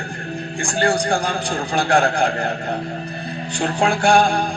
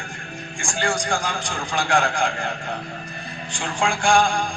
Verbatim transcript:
इसलिए उसका नाम शूर्पणखा रखा गया था। शूर्पणखा